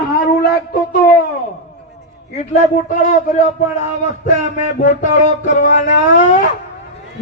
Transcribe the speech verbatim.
સારું લાગતું હતું એટલે ગોટાળો કર્યો, પણ આ વખતે અમે ગોટાળો કરવાના